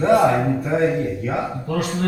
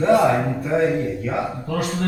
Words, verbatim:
Да, та є. Я...